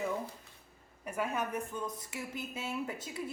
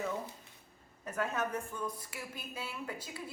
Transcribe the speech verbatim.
as I have this little scoopy thing, but you could